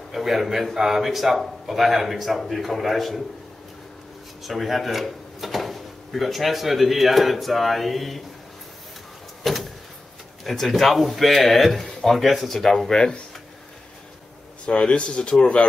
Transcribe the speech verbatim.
we had a uh, mix-up, or they had a mix-up with the accommodation. So we had to, we got transferred to here, and it's a, it's a double bed. I guess it's a double bed. So this is a tour of our